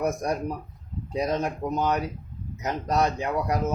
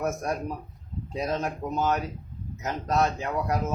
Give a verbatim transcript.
Sharma, Kiran Kumari, Ghanta Jawaharlal.